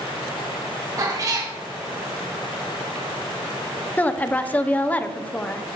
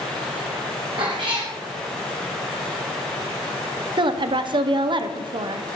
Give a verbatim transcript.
Philip had brought Sylvia a letter from Flora.